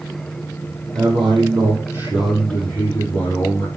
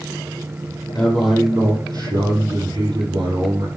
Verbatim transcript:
Have I not shunned the heated Wyoming?